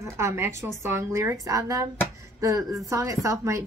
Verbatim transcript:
um, actual song lyrics on them. The, the song itself might